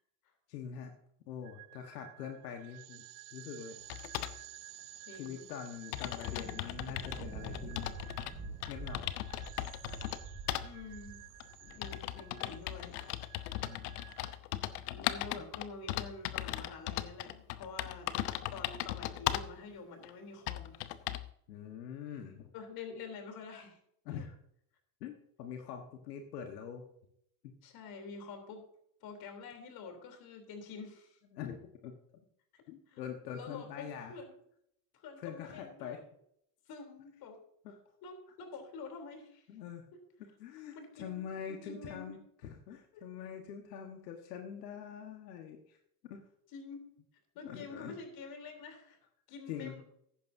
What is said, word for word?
จริงฮะโอ้ถ้าขาดเพื่อนไปนี่รู้สึกเลยชีวิตตอนตอนวัยเรียนนี่น่าจะเป็นอะไรที่เงียบเหงาอืมเห็นเห็นด้วยนี่ก็แบบเพิ่งมามีเพื่อนตอนมหาลัยนี่แหละเพราะว่าตอนสมัยที่มัธยมมันยังไม่มีคอมอืมก็เล่นเล่นอะไรไม่ค่อยได้พอมีคอมปุ๊บนี่เปิดแล้วใช่มีคอมปุ๊บโปรแกรมแรกที่โหลดก็คือเกนชินโดนโดนเพื่อนป้ายยาเพื่อนเพื่อนก็หายไปซึมแบบแล้วแล้วบอกให้โหลดทำไมทำไมถึงทำทำไมถึงทำกับฉันได้จริงแล้วเกมก็ไม่ใช่เกมเล็กๆนะกินเมม